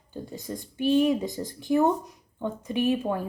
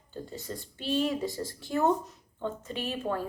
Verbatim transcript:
So this is P, this is Q, or three points